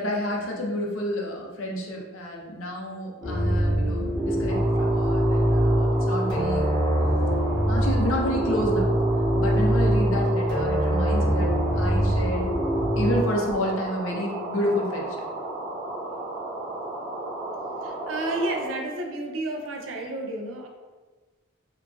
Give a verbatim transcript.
I had such a beautiful uh, friendship, and now I have, you know, disconnected from her. Then uh, it's not very, now she's we're not very close now. But whenever I read that letter, it reminds me that I shared, even for a small time, a very beautiful friendship. Uh, yes, that is the beauty of our childhood, you know.